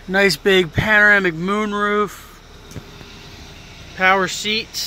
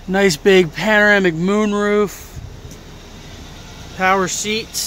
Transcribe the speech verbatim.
Nice big panoramic moonroof, power seats.